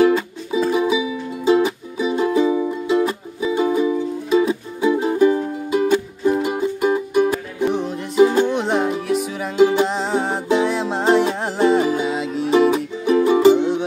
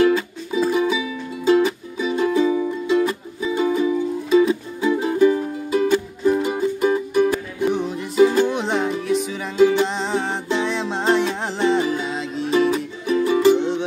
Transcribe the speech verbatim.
(no speech)